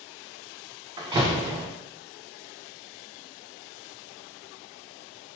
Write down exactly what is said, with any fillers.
(no speech)